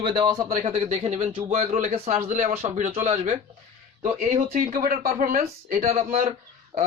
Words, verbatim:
দেওয়া আছে, আপনারা এখান থেকে দেখে নেবেন। যুব এগ্রো লিখে সার্চ দিলে আমার সব ভিডিও চলে আসবে। তো এই হচ্ছে ইনকিউবেটর পারফরমেন্স। এটার আপনার